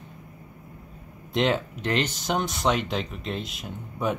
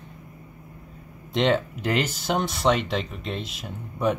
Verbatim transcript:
There, there is some slight degradation, but